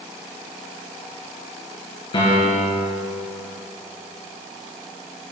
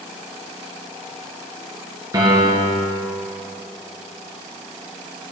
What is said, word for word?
(no speech)